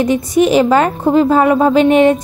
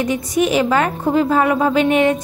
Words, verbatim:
দিচ্ছি। এবার খুবই ভালোভাবে নেড়ে